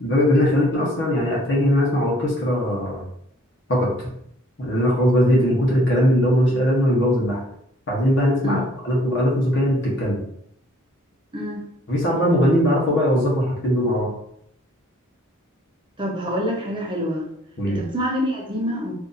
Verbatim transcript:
البلد اللي خلتني اصلا يعني اتجه ان أنا اسمع اوركسترا فقط. لان انا خلاص بقى زهقت من كتر الكلام اللي هو ملوش اي لازمه، اللي هو اللحن. بعدين بقى نسمع مم. آلات آلات موسيقية اللي بتتكلم. مم. وفي ساعات بقى مغنيين بيعرفوا بقى يوظفوا الحاجتين دول مع بعض. طب هقول لك حاجة حلوة. انت بتسمع اغاني قديمة